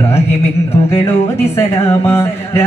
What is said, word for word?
راحم പുകളോതി സലാമ